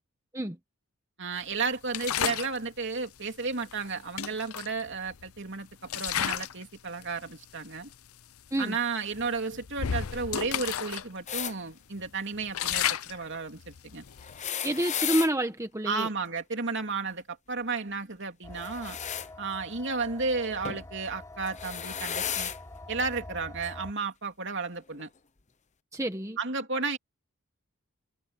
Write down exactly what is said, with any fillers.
ம். ஆ எல்லாருக்கும் வந்து சிலர்லாம் வந்துட்டு பேசவே மாட்டாங்க. அவங்கலாம் கூட அ கல் திருமணத்துக்கு அப்புறம் வந்து நல்லா பேசி பழக ஆரம்பிச்சுட்டாங்க. ம். ஆனா, என்னோட சுற்று வட்டாரத்துல ஒரே ஒரு தோழிக்கு மட்டும் இந்த தனிமை அப்படிங்கிற பிரச்சனை வர ஆரம்பிச்சுருச்சுங்க. எது திருமண வாழ்க்கைக்குள்ளயே? ஆமாங்க. திருமணம் ஆனதுக்கு அப்புறமா என்ன ஆகுது அப்படின்னா, ஆ இங்க வந்து அவளுக்கு அக்கா, தம்பி, தங்கச்சி எல்லாரும் இருக்கிறாங்க. அம்மா, அப்பா கூட வளர்ந்த பொண்ணு. சரி. அங்க போனா